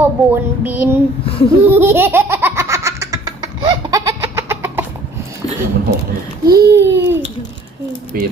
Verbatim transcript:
บนบินมันหกปีน